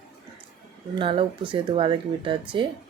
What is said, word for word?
நல்லா உப்பு சேர்த்து வதக்கி விட்டாச்சு.